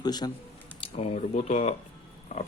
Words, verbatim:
question और वो तो आप